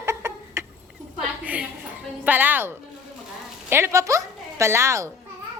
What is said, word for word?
ಪಲಾವ್ ಹೇಳು ಪಾಪು, ಪಲಾವ್